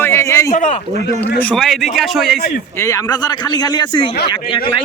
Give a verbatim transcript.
সবাই এদিকে আসো, এই আমরা যারা খালি খালি আছি এক লাইন